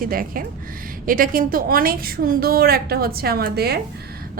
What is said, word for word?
দেখেন এটা কিন্তু অনেক সুন্দর একটা হচ্ছে আমাদের